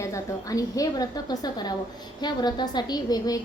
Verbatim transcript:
जातं आणि हे व्रत कसं करावं, ह्या व्रतासाठी वेगवेगळे